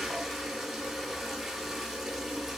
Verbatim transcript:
(no speech)